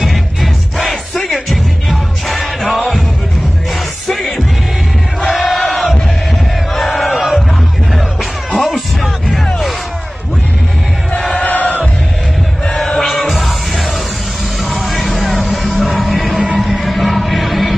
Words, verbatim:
Sing it. All over the place. Sing it. Oh shit.